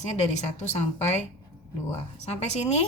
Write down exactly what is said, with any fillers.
dari satu sampai dua. Sampai sini